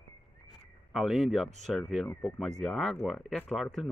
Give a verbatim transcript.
além de absorver um pouco mais de água, é claro que ele